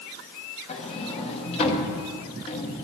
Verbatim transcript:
(no speech)